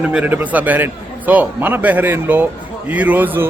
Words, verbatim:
Reddy Prasad Bahrain. So మన బహ్రెయిన్లో ఈరోజు